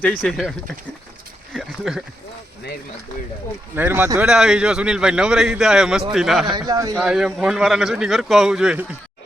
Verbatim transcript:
જય શ્રી નહેરમાં દોડ્યા આવી જો સુનિલભાઈ નવરાઈ દીધા હે મસ્તી ના એમ ફોન વાળાને શૂટિંગ કરકો આવવું જોઈએ.